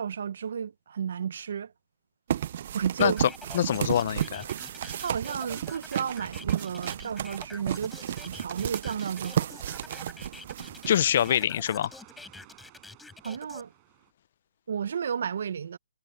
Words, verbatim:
爆烧汁会很难吃。那怎那怎么做呢？应该？它好像不需要买那个照烧汁，你就调那个酱料就好。就是需要味淋是吧？好像我是没有买味淋的。